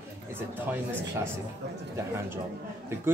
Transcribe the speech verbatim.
is a timeless classic, the hand job. The good